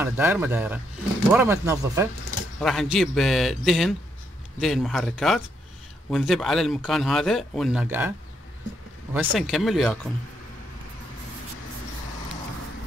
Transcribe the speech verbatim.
داير ما دايره. ورا ما تنظفه راح نجيب دهن دهن محركات ونذب على المكان هذا وننقعه، وهسه نكمل وياكم.